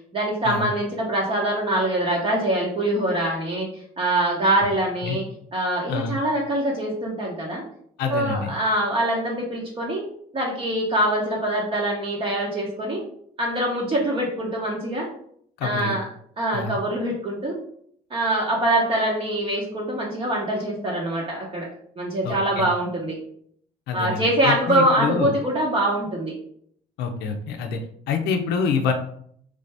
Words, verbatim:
దానికి అవును. సంబంధించిన ప్రసాదాలు నాలుగైదు రకాలు చేయాలి. పులిహోర అని, ఆహ్, గారెలని ఓకే. ఆహ్, ఇలా ఆ! చాలా రకాలుగా చేస్తుంటాం కదా! సో, అదేనండి. ఆహ్, వాళ్ళందరిని పిలుచుకొని దానికి కావాల్సిన పదార్థాలన్నీ తయారు చేసుకొని, అందరం ముచ్చట్లు పెట్టుకుంటూ మంచిగా కబుర్లు. ఆహ్, ఆ! ఆ! కబుర్లు పెట్టుకుంటూ ఆహ్, ఆ పదార్థాలన్నీ వేసుకుంటూ మంచిగా వంటలు చేస్తారనమాట అక్కడ. మంచిగా చాలా ఓకే. బావుంటుంది. ఆ అదేనండి. చేసే అయితే అనుభవం ఇప్పుడు అనుభూతి కూడా బావుంటుంది. ఓకే. ఓకే. అదే. అయితే ఇప్పుడు ఇవ